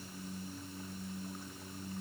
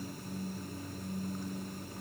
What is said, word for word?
(no speech)